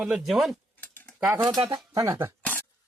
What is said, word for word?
म्हटलं जेवण काय खात आता सांगा आता